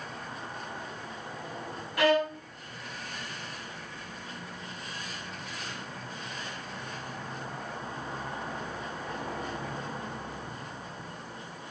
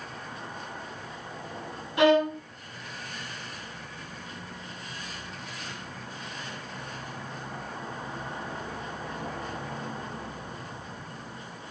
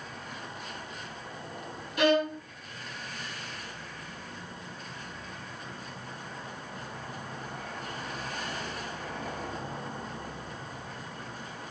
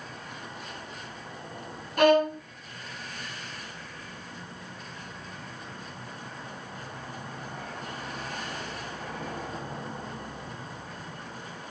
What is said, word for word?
(no speech)